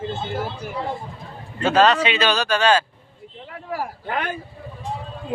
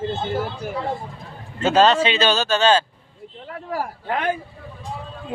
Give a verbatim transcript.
তো দাদা ছেড়ে দেবো তো দাদা।